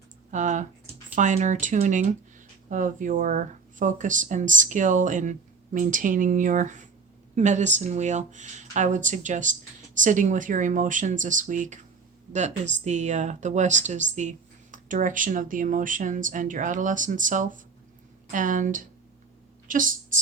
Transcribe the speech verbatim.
uh, finer tuning of your focus and skill in maintaining your medicine wheel, I would suggest sitting with your emotions this week. That is the uh, the West is the direction of the emotions and your adolescent self, and just